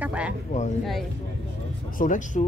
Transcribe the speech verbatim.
các bạn. Rồi. Đây. So next to